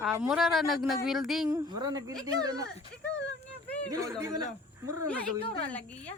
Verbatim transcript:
Ah, mura ra nag nag-welding. Mura nag-welding ra na. Ikaw lang niya, babe. Ikaw lang lang. Mura nag-welding. Ikaw ra lagi ya.